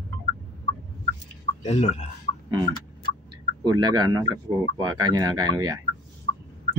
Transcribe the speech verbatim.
E allora? Mm. Con la canna può cagare una canna.